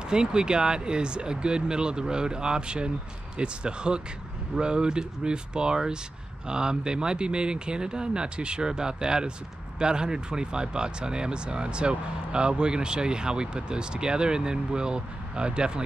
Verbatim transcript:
think we got is a good middle of the road option. It's the Hook Road roof bars. Um, they might be made in Canada, not too sure about that. It's about one hundred twenty-five bucks on Amazon. So uh, we're going to show you how we put those together, and then we'll uh, definitely